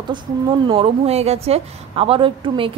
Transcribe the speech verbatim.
কত সুন্দর নরম হয়ে গেছে। আবারও একটু মেখে